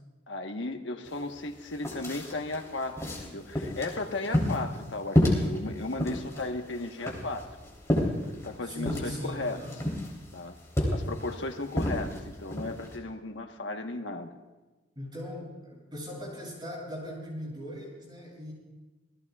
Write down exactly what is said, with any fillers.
Aí eu só não sei se ele também está em A quatro, entendeu? É para estar em A quatro, tá, o arquivo. Eu mandei soltar ele em P N G A quatro. Está com as dimensões corretas. Tá? As proporções estão corretas, então não é para ter nenhuma falha nem nada. Então, o pessoal para testar dá para imprimir dois, né? E